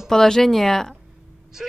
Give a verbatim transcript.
положение